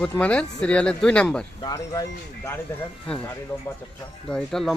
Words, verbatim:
বুথমানের সিরিয়ালের দুই নাম্বার গাড়ি ভাই গাড়ি দেখেন গাড়ি লম্বা চচ্চা গাড়িটা